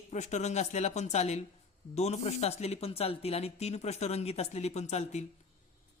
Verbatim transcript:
पृष्ठरंग असलेला पण चालेल, दोन पृष्ठ असलेली पण चालतील आणि तीन पृष्ठ रंगीत असलेली पण चालतील.